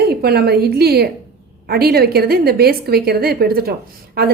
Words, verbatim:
இப்போ நம்ம இட்லி அடியில் வைக்கிறது இந்த பேஸ்க்கு வைக்கிறது இப்போ எடுத்துட்டோம். அது